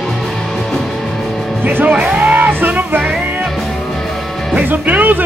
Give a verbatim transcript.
Get your ass in the van, pay some dues.